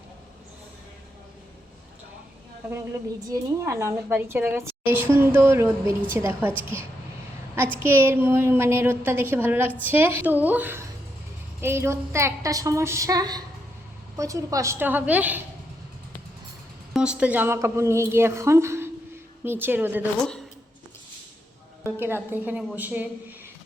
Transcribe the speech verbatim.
এখন এগুলো ভিজিয়ে নিই আর ননদ বাড়ি চলে গেছে। এই সুন্দর রোদ বেরিয়েছে দেখো আজকে। আজকের মানে রোদটা দেখে ভালো লাগছে। তো এই রোদটা একটা সমস্যা, প্রচুর কষ্ট হবে। সমস্ত জামা কাপড় নিয়ে গিয়ে এখন নিচে রোদে দেবো। কালকে রাতে এখানে বসে